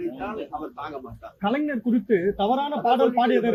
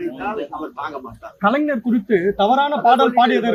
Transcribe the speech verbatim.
அவர் தாங்க மாட்டார். கலைஞர் குறித்து தவறான பாடல் பாடியது